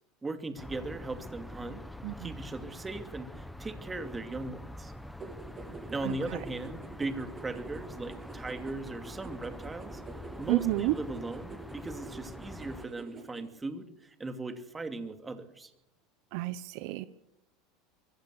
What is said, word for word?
Working together helps them hunt, keep each other safe, and take care of their young ones. Now, on the other Okay. hand, bigger predators like tigers or some reptiles mostly Mm-hmm. live alone because it's just easier for them to find food and avoid fighting with others. I see.